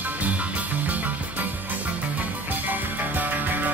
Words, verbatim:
(no speech)